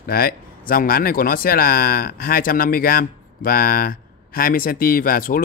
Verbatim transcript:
Đấy, dòng ngắn này của nó sẽ là hai trăm năm mươi gam và hai mươi xăng ti mét và số lượng